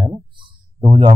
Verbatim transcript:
है ना। तो वो जो